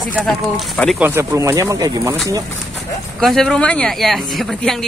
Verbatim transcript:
Si kakakku. Tadi konsep rumahnya emang kayak gimana sih, Nyok? Konsep rumahnya ya hmm. seperti yang di